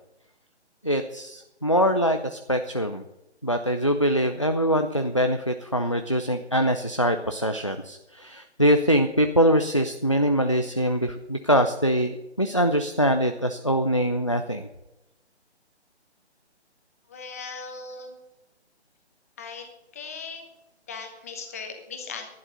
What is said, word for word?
It's more like a spectrum, but I do believe everyone can benefit from reducing unnecessary possessions. Do you think people resist minimalism be- because they misunderstand it as owning nothing? Well, I think that mister